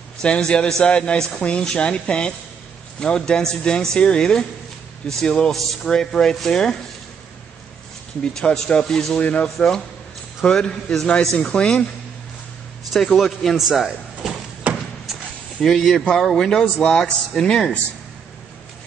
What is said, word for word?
Same as the other side, nice clean shiny paint. No dents or dings here either. You see a little scrape right there. Can be touched up easily enough though. Hood is nice and clean. Let's take a look inside. Here you get your power windows, locks, and mirrors.